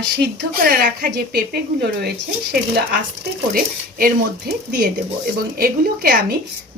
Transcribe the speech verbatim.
সিদ্ধ করে রাখা যে পেঁপেগুলো রয়েছে সেগুলো আস্তে করে এর মধ্যে দিয়ে দেব এবং এগুলোকে আমি